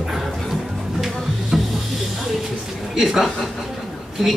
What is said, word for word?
いいですか？次。